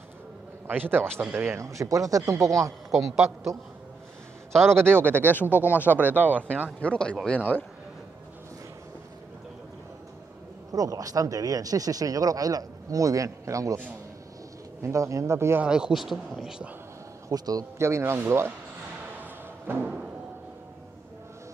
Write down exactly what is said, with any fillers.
Ahí se te ve bastante bien, ¿no? Si puedes hacerte un poco más compacto, ¿sabes lo que te digo? Que te quedes un poco más apretado al final. Yo creo que ahí va bien, a ver. Creo que bastante bien, sí, sí, sí, yo creo que ahí la... muy bien el ángulo. Intenta, intenta pillar ahí justo, ahí está, justo, ya viene el ángulo, ¿vale?